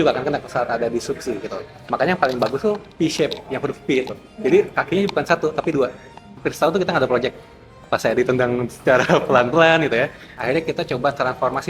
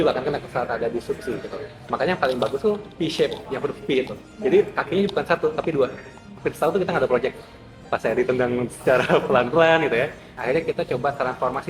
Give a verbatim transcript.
juga akan kena saat ada disrupsi gitu. Makanya yang paling bagus tuh P-shape, yang huruf P itu. Jadi kakinya bukan satu, tapi dua. Hampir setahun tuh kita nggak ada project. Pas saya ditendang secara pelan-pelan gitu ya, akhirnya kita coba transformasi